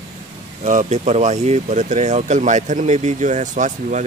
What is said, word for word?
बेपरवाही बरत रहे हैं। और कल माइथन में भी जो है स्वास्थ्य विभाग